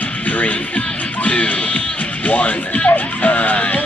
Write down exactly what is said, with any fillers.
three, two, one, time.